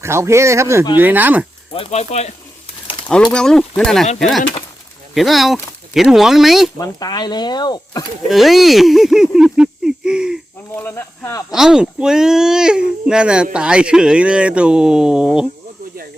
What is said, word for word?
ขาวเพเลยครับเนี่ยอยู่ในน้ำอ่ะปล่อยปล่อยปล่อยเอาลงไปเอาลูกนั่นน่ะเห็นไหมเห็นว่าเอาเห็นหัวมันไหมมันตายแล้วเอ้ยมันมรณภาพเอ้าเว้ยนั่นน่ะตายเฉยเลยตัว